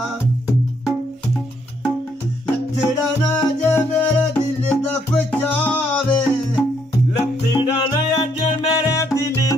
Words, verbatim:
लथड़ा ना जे मेरे दिल दा पचावे लथड़ा ना जे मेरे दिल